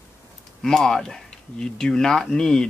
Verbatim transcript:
mod. You do not need